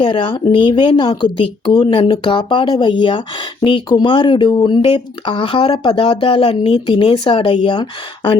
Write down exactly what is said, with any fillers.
శంకర, నీవే నాకు దిక్కు, నన్ను కాపాడవయ్యా. నీ కుమారుడు ఉండే ఆహార పదార్థాలన్నీ తినేశాడయ్యా అని